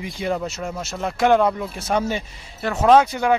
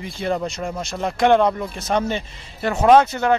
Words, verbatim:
भी किया बछड़ा है माशाल्लाह। कलर आप लोग के सामने यार खुराक से ज़रा